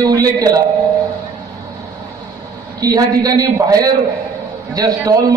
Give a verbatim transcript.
उल्लेख केला की ह्या ठिकाणी बाहेर ज्या स्टॉल